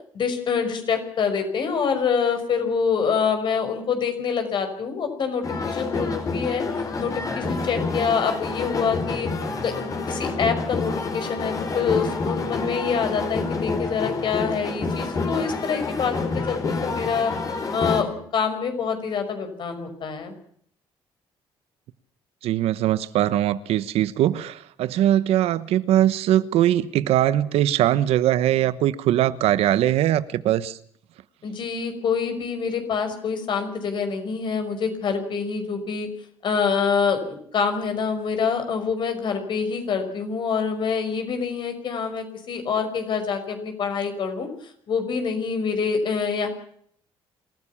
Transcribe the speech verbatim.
Dish अ, distract कर देते हैं और अ, फिर वो अ, मैं उनको देखने लग जाती हूँ। अपना नोटिफ़िकेशन जो कुछ भी है, नोटिफ़िकेशन चेक किया, अब ये हुआ कि क किसी ऐप का नोटिफ़िकेशन है, तो फिर उस उस मन में ये आ जाता है कि देखें ज़रा क्या है ये चीज़। तो इस तरह की बातों के चलते तो मेरा अ, काम में बहुत ही ज़्यादा व्यवधान होता है। जी, मैं समझ पा रहा हूँ आपकी इस चीज़ को। अच्छा, क्या आपके पास कोई एकांत शांत जगह है या कोई खुला कार्यालय है आपके पास? जी, कोई भी मेरे पास कोई शांत जगह नहीं है, मुझे घर पे ही जो भी अ, काम है ना मेरा अ, वो मैं घर पे ही करती हूँ और मैं ये भी नहीं है कि हाँ, मैं किसी और के घर जाके अपनी पढ़ाई कर लूँ, वो भी नहीं मेरे अ, या